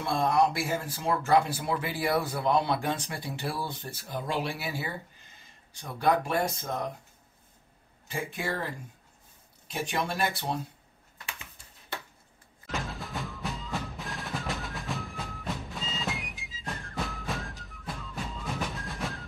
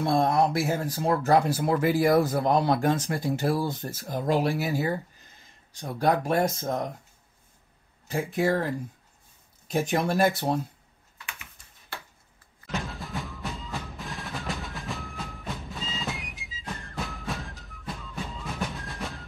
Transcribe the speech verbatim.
Uh, I'll be having some more, dropping some more videos of all my gunsmithing tools that's uh, rolling in here. So God bless. Uh, take care and catch you on the next one.